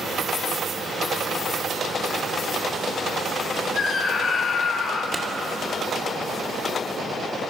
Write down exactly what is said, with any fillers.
(no speech)